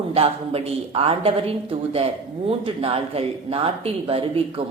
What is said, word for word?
உண்டாகும்படி ஆண்டவரின் தூதர் மூன்று நாள்கள் நாட்டில் வருவிக்கும்